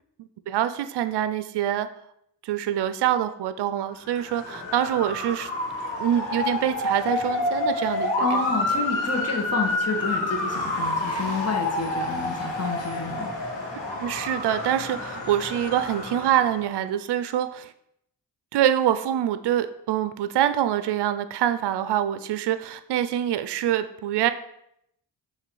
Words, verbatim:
不要去参加那些就是留校的活动了。所以说当时我是说嗯，有点被夹在中间的这样的一个感哦，其实你就是这个放弃，其实不是你自己想放弃，是因为外界这样你想放弃是吗？是的，但是我是一个很听话的女孩子，所以说对于我父母对嗯，不赞同的这样的看法的话，我其实内心也是不愿